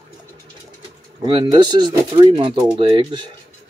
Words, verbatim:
Well, then this is the three-month-old eggs.